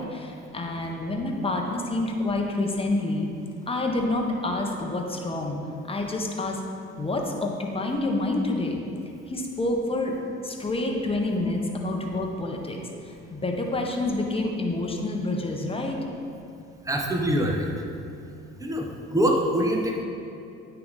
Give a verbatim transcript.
And when my partner seemed quiet recently, I did not ask what's wrong. I just asked, what's occupying your mind today? He spoke for straight twenty minutes about work politics. Better questions became emotional bridges, right? Absolutely, you are right. You know, growth oriented